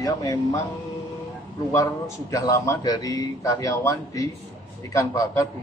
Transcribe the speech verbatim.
Dia memang keluar sudah lama dari karyawan di ikan bakar